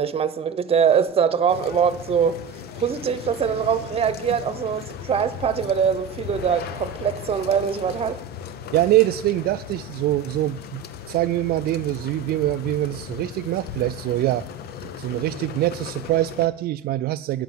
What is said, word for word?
Ich meine, wirklich, der ist da drauf überhaupt so positiv, dass er darauf reagiert, auf so eine Surprise-Party, weil er so viele da Komplexe und weiß nicht was hat? Ja, nee, deswegen dachte ich, so, so zeigen wir mal denen, wie, wie, wie man das so richtig macht. Vielleicht so, ja, so eine richtig nette Surprise-Party. Ich meine, du hast ja